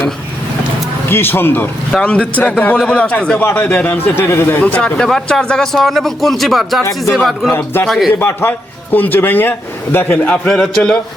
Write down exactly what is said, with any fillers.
কি সুন্দর টান দিচ্ছেন একদম বলে বলে আসছে বাটাই দেন আমি টেনে দেই চারটি বাট চার জায়গা সরান এবং কুঞ্চি বাট জার্সি যে বাটগুলো থাকে যে বাট হয় কুঞ্চি ভেঙে দেখেন আপনারা চলো